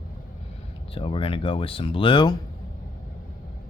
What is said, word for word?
So we're going to go with some blue.